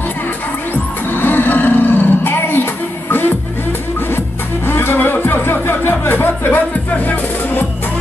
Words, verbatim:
Bierzemy, ciao, ciao, ciao, ciao, patrzcie, patrzcie,